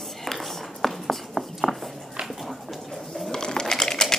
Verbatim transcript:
six.